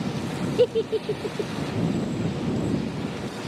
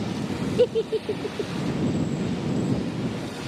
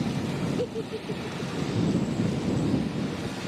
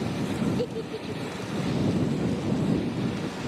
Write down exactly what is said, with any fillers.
(no speech)